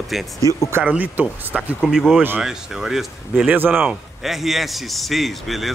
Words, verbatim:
E o Carlito está aqui comigo hoje. Nós, terrorista. Beleza ou não? R S seis, beleza.